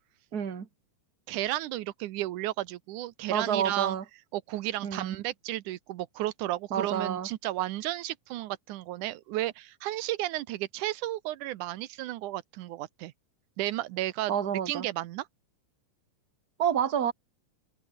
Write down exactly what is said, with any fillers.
음. 계란도 이렇게 위에 올려가지고 맞아, 계란이랑 맞아. 어, 고기랑 음, 단백질도 있고 뭐 그렇더라고. 그러면 맞아. 진짜 완전 식품 같은 거네. 왜 한식에는 되게 채소를 많이 쓰는 것 같은 것 같아. 내, 마- 내가 맞아, 느낀 게 맞아. 맞나? 어, 맞아, 맞아.